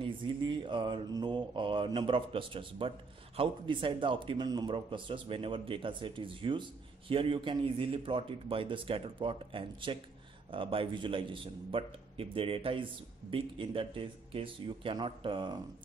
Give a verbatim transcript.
easily uh, know uh, number of clusters, but how to decide the optimal number of clusters whenever data set is used? Here you can easily plot it by the scatter plot and check uh, by visualization, but if the data is big, in that case you cannot uh,